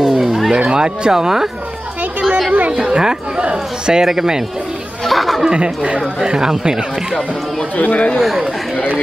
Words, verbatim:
Uh, lain macam ah. Saya kameraman. Hah? Saya rekomen. Amin.